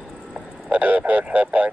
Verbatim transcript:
I do approach subpipe.